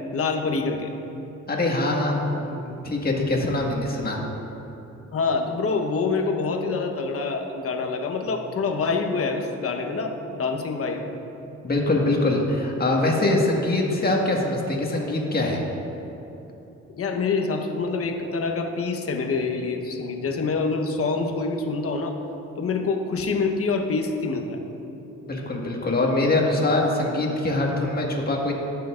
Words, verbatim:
लाल परी करके। अरे हाँ हाँ, ठीक है ठीक है, सुना मैंने सुना। हाँ तो ब्रो वो मेरे को बहुत ही ज्यादा तगड़ा गाना लगा, मतलब थोड़ा वाइब है उस गाने में ना, डांसिंग वाइब। बिल्कुल बिल्कुल। अ, वैसे संगीत से आप क्या समझते हैं कि संगीत क्या है? यार मेरे हिसाब से तो मतलब एक तरह का पीस है मेरे लिए तो संगीत। जैसे मैं अगर सॉन्ग्स कोई भी सुनता हूँ ना, तो मेरे को खुशी मिलती है और पीस भी मिलता है। बिल्कुल बिल्कुल, और मेरे अनुसार संगीत की हर धुन में छुपा कोई